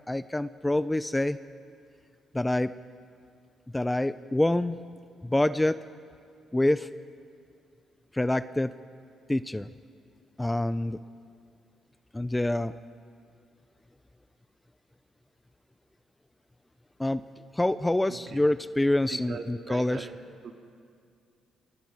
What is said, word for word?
I can probably say that I that I won't budget with redacted teacher, and and yeah, um, how how was your experience in, in college?